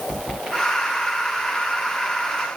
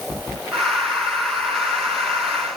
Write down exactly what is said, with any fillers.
(no speech)